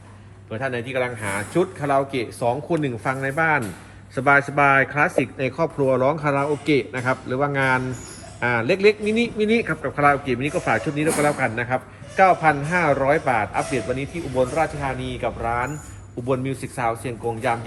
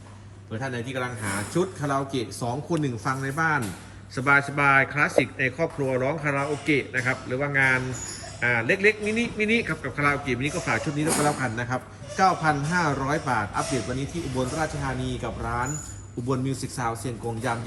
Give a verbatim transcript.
เพื่อท่านใดที่กำลังหาชุดคาราโอเกะสองคูณหนึ่งฟังในบ้านสบายๆคลาสสิกในครอบครัวร้องคาราโอเกะนะครับหรือว่างานอ่าเล็กๆมินิมินิครับกับคาราโอเกะมินิก็ฝากชุดนี้ด้วยกันแล้วกันนะครับ เก้าพันห้าร้อย บาทอัปเดตวันนี้ที่อุบลราชธานีกับร้านอุบลมิวสิกซาวด์เสียงกงยาม